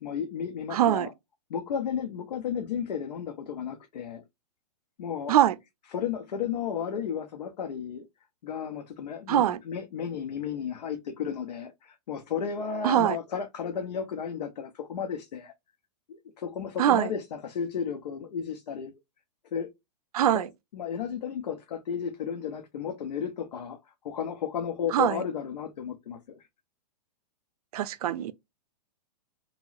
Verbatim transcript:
もう、いみ見ますはい。が、僕は全然僕は全然人生で飲んだことがなくて、もはい。う、それのそれの悪い噂ばかりが、もうちょっとめめはい。め目に耳に入ってくるので、もうそれは、はい。まあ、から体に良くないんだったらそこまでして、そこもそこはい。までしてなんか集中力を維持したり、つたはい。まあ、エナジードリンクを使って維持するんじゃなくて、もっと寝るとか、他の他の方法はい。あるだろうなって思ってます。確かに。